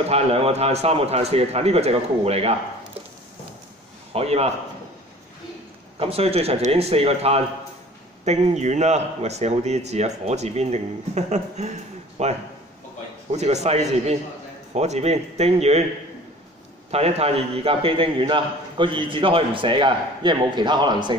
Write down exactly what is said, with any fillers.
碳、兩個碳、三個碳、四個碳，呢、這個就係個括弧嚟㗎，可以嘛？咁所以最長條件四個碳，丁烷啦，喂寫好啲字啊，火字邊定？喂，好似個西字邊，火字邊，丁烷，碳一、碳二、二甲基丁烷啦，個二字都可以唔寫㗎，因為冇其他可能性。